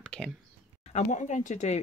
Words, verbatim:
napkin. And what I'm going to do